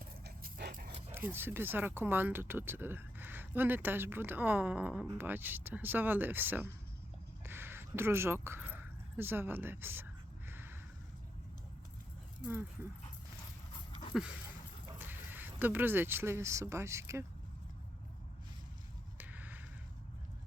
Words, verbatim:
Він собі зараз команду тут. Вони теж будуть. О, бачите, завалився. Дружок завалився. Угу. Доброзичливі собачки.